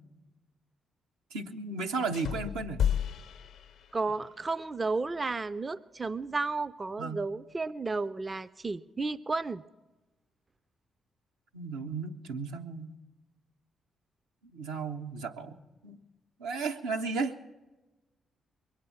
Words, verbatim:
Thì với sau là gì? Quên quên rồi. Có không dấu là nước chấm rau, có vâng. dấu trên đầu là chỉ huy quân. Không dấu nước chấm rau. Rau, dảo. Ê, là gì đây?